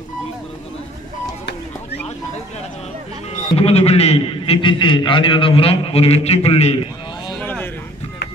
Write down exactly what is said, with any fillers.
முகமது பள்ளி டிபிசி ஆதிநாதபுரம் ஒரு வெற்றி புள்ளி.